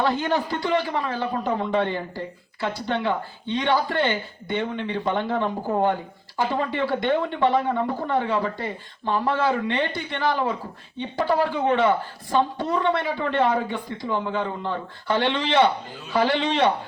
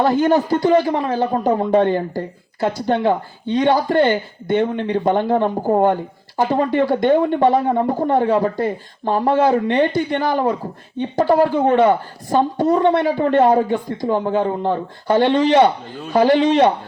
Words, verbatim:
బలహీన స్థితిలోకి మనం వెళ్ళకుండా ఉండాలి అంటే ఖచ్చితంగా ఈ రాత్రే దేవుణ్ణి మీరు బలంగా నమ్ముకోవాలి. అటువంటి ఒక దేవుణ్ణి బలంగా నమ్ముకున్నారు కాబట్టి మా అమ్మగారు నేటి దినాల వరకు ఇప్పటి వరకు కూడా సంపూర్ణమైనటువంటి ఆరోగ్య స్థితిలో అమ్మగారు ఉన్నారు. హల్లెలూయా, హల్లెలూయా.